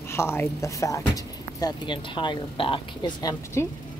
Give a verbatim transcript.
hide the fact that the entire back is empty.